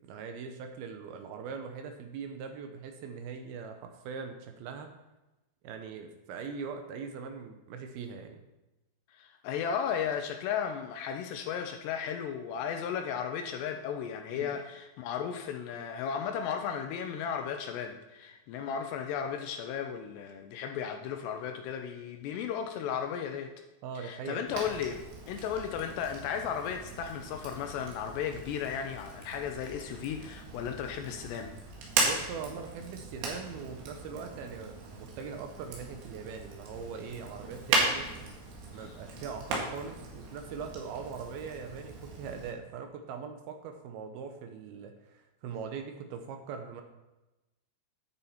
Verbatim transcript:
لا، هي دي شكل ال- العربية الوحيدة في البي ام دبليو، بحيث ان هي حرفيا شكلها يعني في اي وقت اي زمان ماشي فيها يعني. هي اه هي شكلها حديثة شوية وشكلها حلو، وعايز اقول لك هي عربية شباب قوي يعني. هي مم. معروف ان هو عامة معروف عن البي ام ان هي عربيات شباب، ان هي معروفة ان دي عربية الشباب واللي بيحبوا يعدلوا في العربيات وكده بي... بيميلوا اكتر للعربية ديت. اه، دي طب انت حقيقة. قول لي انت قول لي طب انت انت عايز عربية تستحمل سفر مثلا، عربية كبيرة يعني، حاجة زي الاس يو في، ولا انت بتحب السيدان؟ بص، هو انا بحب السيدان، وفي نفس الوقت يعني متجه اكتر من ناحية الياباني، اللي هو ايه، عربيات ياباني ما بيبقاش فيها اعطال خالص، وفي نفس الوقت ببقى عاوز عربية ياباني يكون فيها اداء. فانا كنت عمال بفكر في موضوع في ال... في المواضيع دي، كنت بفكر